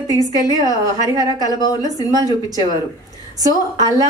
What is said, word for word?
తీసుకెళ్లి హరిహర కళభవన్లో సినిమాలు చూపించేవారు. సో అలా